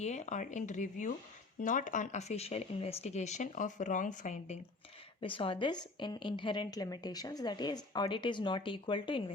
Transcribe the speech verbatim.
are in review, not an official investigation of wrong finding. We saw this in inherent limitations, that is, audit is not equal to investigation.